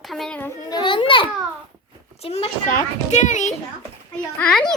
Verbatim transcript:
카메라가 흔들었네. 찐맛 사투리. 아니